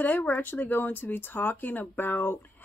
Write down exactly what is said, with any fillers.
Today we're actually going to be talking about